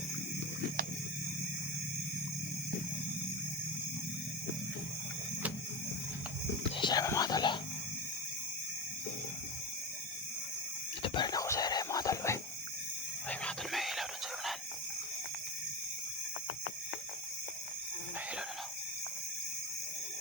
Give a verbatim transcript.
Salamat mga tol. Ito pa rin ako sa area mga tol. Ay, ay mga tol, may ilaw doon sa unan. May ilaw doon.